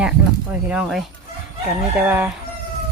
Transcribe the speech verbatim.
อยากเนาะพี่น้องเอ้ยกันมีแต่ว่า